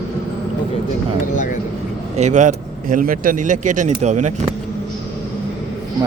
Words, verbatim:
এবার হেলমেটটা নিলে কেটে নিতে হবে নাকি?